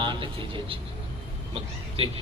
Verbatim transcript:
మాట చేయొచ్చు.